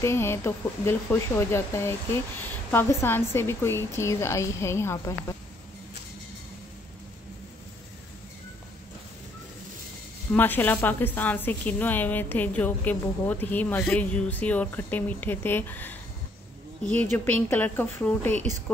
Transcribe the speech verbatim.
हैं तो दिल खुश हो जाता है कि पाकिस्तान से भी कोई चीज़ आई है यहाँ पर। माशाल्लाह पाकिस्तान से किन्नू आए हुए थे जो कि बहुत ही मज़े जूसी और खट्टे मीठे थे। ये जो पिंक कलर का फ्रूट है इसको